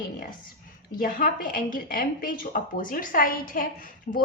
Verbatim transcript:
यहाँ पे angle M पे जो अपोजिट साइड है वो